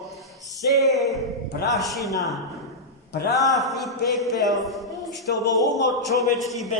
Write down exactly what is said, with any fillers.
Все prašina, prach i pepel, što vo umot čovečki